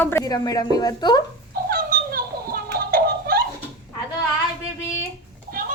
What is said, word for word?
madam ಇವತ್ತು ಅದು hi baby